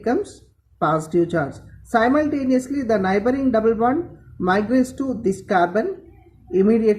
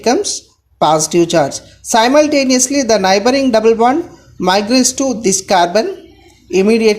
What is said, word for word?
becomes positive charge. Simultaneously, the neighboring double bond migrates to this carbon. Immediately